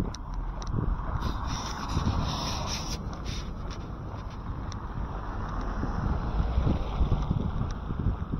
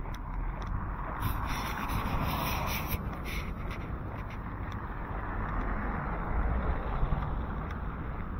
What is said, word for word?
(no speech)